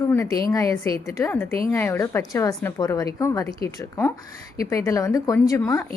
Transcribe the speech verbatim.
துருவின தேங்காயை சேர்த்துட்டு அந்த தேங்காயோட பச்சை வாசனை போகிற வரைக்கும் வதக்கிட்டுருக்கோம். இப்போ இதில் வந்து கொஞ்சமாக